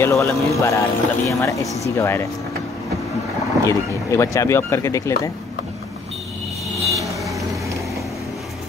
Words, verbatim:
Yellow वाला में भी बारह आ रहा है, मतलब ये हमारा ए सी सी का वायर है। ये देखिए, एक बार चाबी ऑफ करके देख लेते हैं।